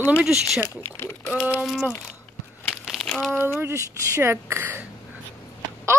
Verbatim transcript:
let me just check real quick. Um, uh, let me just check.